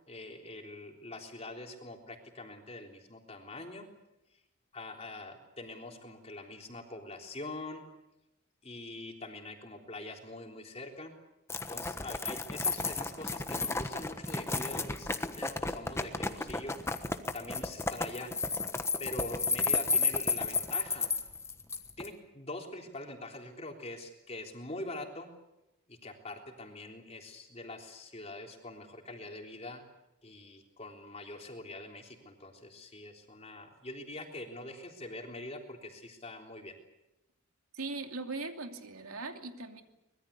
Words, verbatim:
eh, el- la ciudad es como prácticamente del mismo tamaño. Ah, ah, tenemos como que la misma población y también hay como playas muy, muy cerca. Entonces, hay, hay esas, esas cosas que nos gustan mucho de aquí de los que somos de aquí Hermosillo, también nos estar allá. Pero Mérida tiene la ventaja, tiene dos principales ventajas. Yo creo que es que es muy barato y que aparte también es de las ciudades con mejor calidad de vida y con mayor seguridad de México. Entonces sí es una, yo diría que no dejes de ver Mérida porque sí está muy bien. Sí, lo voy a considerar y también